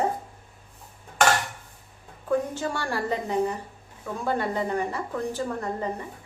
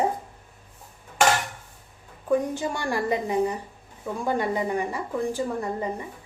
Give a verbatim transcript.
கொஞ்சமாக நல்லெண்ணெய்ங்க, ரொம்ப நல்லெண்ணெய் வேணாம், கொஞ்சமாக நல்லெண்ணெய்